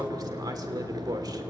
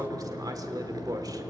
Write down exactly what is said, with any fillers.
from some isolated bush.